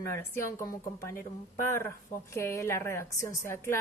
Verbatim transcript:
una oración, cómo componer un párrafo, que la redacción sea clara.